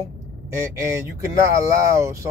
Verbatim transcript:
and, and you cannot allow some